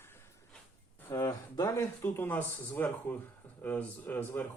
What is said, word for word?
Далі тут у нас зверху, зверху